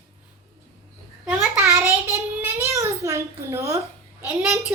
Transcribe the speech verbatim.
Mama tarai tenne news manpuno. Ennan